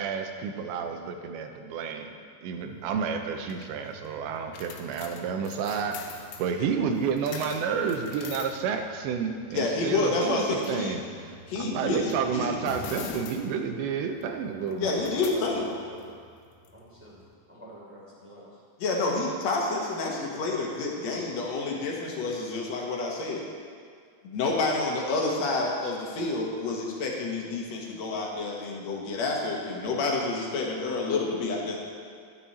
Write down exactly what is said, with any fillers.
As people I was looking at to blame. Even I'm an F S U fan, so I don't care from the Alabama side. But he was getting on my nerves, getting out of sacks and yeah, he was. That's what I'm saying. He like they talking about Ty Simpson. He really did his thing a little bit. Yeah, he did his thing. Yeah, no, he, Ty Simpson actually played a good game. The only difference was is just like what I said. Nobody on the other side of the field was expecting this defense to go out there and go get after it, and nobody was expecting Earl Little to be out there